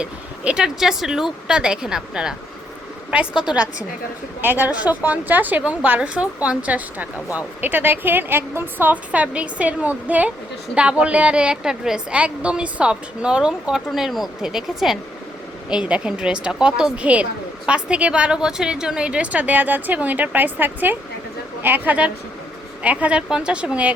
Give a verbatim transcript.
এটার জাস্ট লুকটা দেখেন আপনারা। প্রাইস কত রাখছেন? এগারোশো পঞ্চাশ এবং বারোশো পঞ্চাশ টাকা। ওয়াও, এটা দেখেন একদম সফট ফ্যাব্রিক্সের মধ্যে ডাবল লেয়ারের একটা ড্রেস, একদমই সফট নরম কটনের মধ্যে। দেখেছেন এই যে দেখেন ড্রেসটা কত ঘের। পাঁচ থেকে বারো বছরের জন্য এই ড্রেসটা দেওয়া যাচ্ছে এবং এটার প্রাইস থাকছে এক হাজার এক হাজার পঞ্চাশ এবং